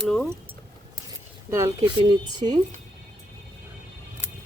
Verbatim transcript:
ডাল কেটে নিচ্ছি।